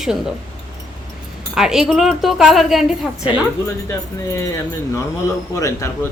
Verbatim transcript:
সুন্দর। আর এগুলোর তো কালার গ্যারান্টি থাকছে না, এগুলো যদি আপনি আপনি নরমালও করেন তারপর